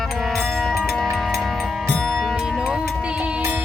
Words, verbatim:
(no speech)